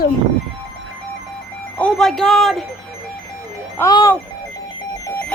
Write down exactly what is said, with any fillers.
Oh my god! Oh!